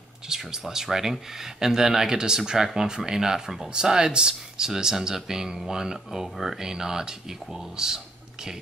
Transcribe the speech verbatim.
just for its less writing. And then I get to subtract one from A naught from both sides, so this ends up being one over A naught equals K